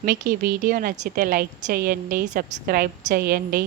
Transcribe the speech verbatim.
మీకు ఈ వీడియో నచ్చితే లైక్ చేయండి, సబ్స్క్రైబ్ చేయండి.